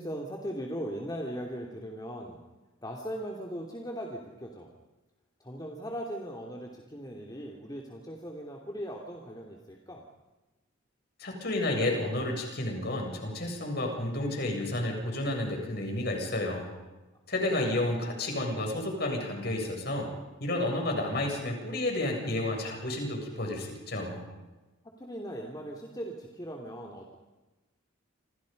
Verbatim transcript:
그래서 사투리로 옛날 이야기를 들으면 낯설면서도 친근하게 느껴져. 점점 사라지는 언어를 지키는 일이 우리의 정체성이나 뿌리에 어떤 관련이 있을까? 사투리나 옛 언어를 지키는 건 정체성과 공동체의 유산을 보존하는 데 큰 의미가 있어요. 세대가 이어온 가치관과 소속감이 담겨 있어서 이런 언어가 남아있으면 뿌리에 대한 이해와 자부심도 깊어질 수 있죠. 사투리나 옛말을 실제로 지키려면 어-